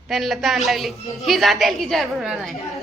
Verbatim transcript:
त्यांना ताण लागली ही जाते की चार भरला नाही